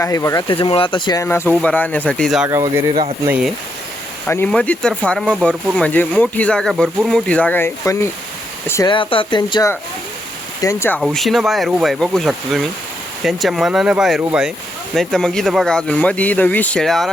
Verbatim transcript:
आहे बघा, त्याच्यामुळं आता शेळ्यांना असं उभं राहण्यासाठी जागा वगैरे राहत नाही आहे. आणि मध्ये तर फार्म भरपूर म्हणजे मोठी जागा भरपूर मोठी जागा आहे, पण शेळ्या आता त्यांच्या त्यांच्या हौशीनं बाहेर उभा आहे. बघू शकता तुम्ही, त्यांच्या मनानं बाहेर उभा आहे. नाही तर मग इथं बघा अजून मध्ये इथं वीस शेळ्या